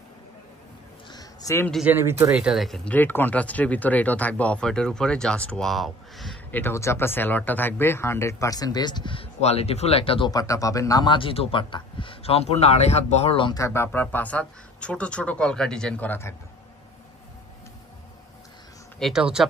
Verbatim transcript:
Same ডিজাইনের ভিতরে এটা দেখেন, রেড কন্ট্রাস্টের ভিতরে এটাও থাকবে অফ হোয়াইটের উপরে, জাস্ট ওয়াও। এটা হচ্ছে আপনার সালোয়ারটা থাকবে হান্ড্রেড পার্সেন্ট বেস্ট কোয়ালিটিফুল একটা দোপাট্টা পাবেন, নামাজি দোপাট্টা, সম্পূর্ণ আড়াই হাত বহর, লং থাকবে আপনার পাঁচ হাত, ছোট ছোট কলকা ডিজাইন করা থাকবে। এটা হচ্ছে